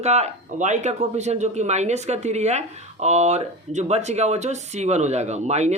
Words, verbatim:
का वाई का कोफिशिएंट जो कि माइनस का थ्री है और जो बचेगा वो जो सी वन हो जाएगा माइनस